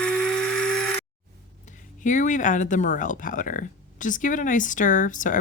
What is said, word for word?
Here we've added the morel powder. Just give it a nice stir so